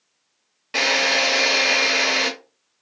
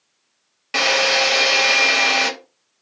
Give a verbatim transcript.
(no speech)